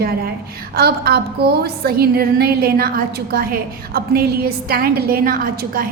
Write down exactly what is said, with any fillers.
जा रहा है। अब आपको सही निर्णय लेना आ चुका है, अपने लिए स्टैंड लेना आ चुका है।